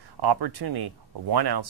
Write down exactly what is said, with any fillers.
opportunity, one ounce